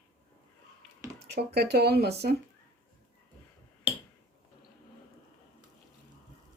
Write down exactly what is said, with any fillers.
Çok katı olmasın.